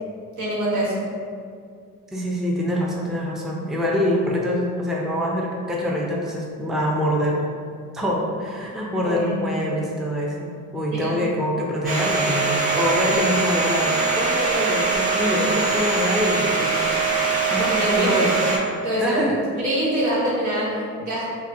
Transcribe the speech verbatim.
teniendo en cuenta eso. Sí, sí, sí, tienes razón, tienes razón. Igual los perritos, o sea, como va a ser cachorrito, entonces va a morder todo, morder los muebles y todo eso. Uy, tengo que como que protegerlo, porque o ver que no se vaya a ladrar. ¡Eh! Mira, ya no puedo ladrar y, y, y Te voy a hacer un todo. grito y vas a terminar